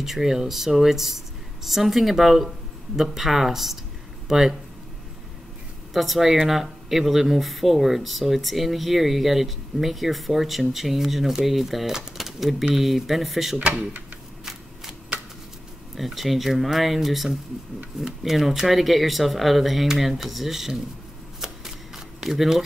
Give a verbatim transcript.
trails. So it's something about the past, but that's why you're not able to move forward. So it's in here. You got to make your fortune change in a way that would be beneficial to you. And change your mind, do some, you know, try to get yourself out of the hangman position. You've been looking